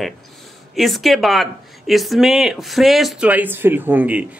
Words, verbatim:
है। इसके बाद इसमें फ्रेश चॉइस फिल होंगी।